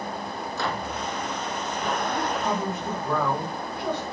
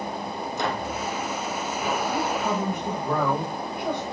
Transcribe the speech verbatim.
Covers the ground just